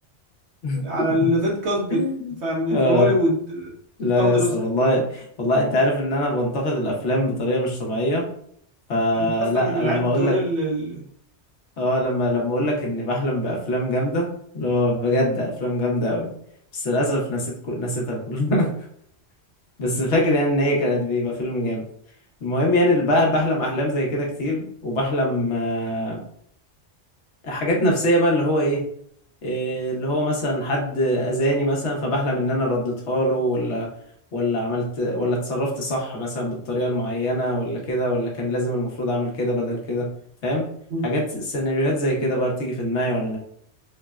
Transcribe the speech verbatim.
على الريد كاربت، فاهم، في آه. هوليوود لا يا اسطى، بتقدر. والله والله انت عارف ان انا بنتقد الافلام بطريقه مش طبيعيه. انت اصلا فلا من انا نوعيه بقول بتقول لك، ال... اه لما لما اقول لك اني بحلم بافلام جامده، اللي هو بجد افلام جامده قوي، بس للاسف نسيت كل نسيتها كلها. بس فاكر يعني ان هي كانت بيبقى فيلم جامد. المهم يعني بقى بحلم احلام زي كده كتير، وبحلم آه، حاجات نفسيه بقى، اللي هو ايه، إيه، اللي هو مثلا حد اذاني مثلا، فبحلم ان انا رديتها له، ولا ولا عملت، ولا اتصرفت صح مثلا بالطريقه المعينه، ولا كده، ولا كان لازم المفروض اعمل كده بدل كده، فاهم؟ حاجات سيناريوهات زي كده بقى بتيجي في دماغي ولا لا.